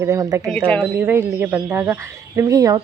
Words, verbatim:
ಇದೆ ಅಂತ ಕೇಳ್ತಾ ಇಲ್ಲಿಗೆ ಬಂದಾಗ ನಿಮಗೆ ಯಾವ